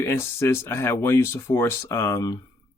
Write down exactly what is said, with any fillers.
instances, I have one use of force um,